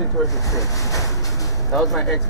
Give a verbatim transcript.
Towards the stick. That was my ex